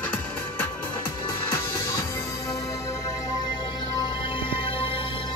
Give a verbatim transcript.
(no speech)